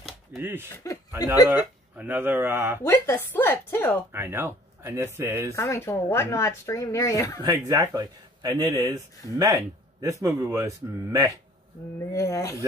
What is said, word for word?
Yeesh. Another, another, uh... with the slip, too. I know. And this is... coming to a Whatnot stream near you. Exactly. And it is Men. This movie was meh. Meh.